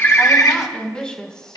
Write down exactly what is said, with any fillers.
I am not ambitious.